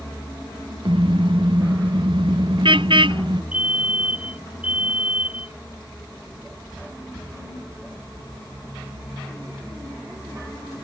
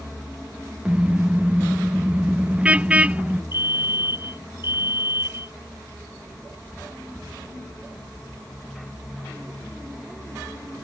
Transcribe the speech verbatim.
(no speech)